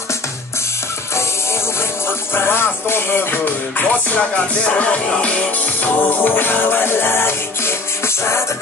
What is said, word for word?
Ah, tô dando. Nossa, na cadeira,